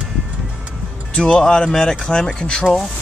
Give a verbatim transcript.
Dual automatic climate control.